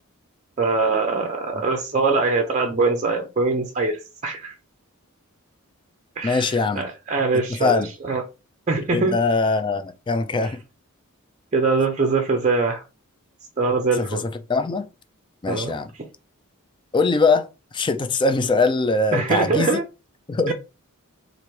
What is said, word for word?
فالصالة هي طلعت بوينس بوينس ايرس. ماشي يا عم. معلش اتفقنا. معلش آه. كده كام كام؟ كده صفر صفر زي ما احنا. استمر زي صفر الفل. صفر كام احنا؟ ماشي يا اه. عم. قول لي بقى، مش انت تسألني سؤال آه، تعجيزي؟